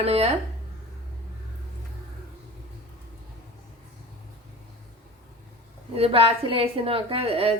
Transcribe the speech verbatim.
பண்ணுங்க. ഇത് ബാസിലേഴ്സിനൊക്കെ